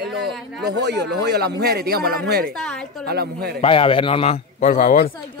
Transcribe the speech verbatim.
Los, los hoyos, los hoyos, las mujeres, digamos, a las mujeres. A las mujeres. Vaya a ver, Norma, por favor.